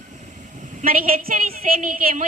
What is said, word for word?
మరి హెచ్చరిస్తే మీకేమో